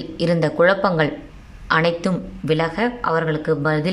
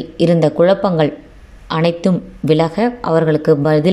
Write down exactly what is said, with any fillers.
இருந்த குழப்பங்கள் அனைத்தும் விலக அவர்களுக்கு பதில்